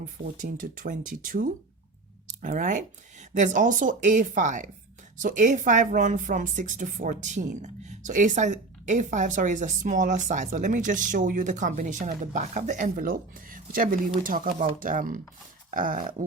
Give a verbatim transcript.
fourteen to twenty-two. All right. There's also A five. So A five run from six to fourteen. So A size A five, sorry, is a smaller size. So let me just show you the combination at the back of the envelope, which I believe we talk about um uh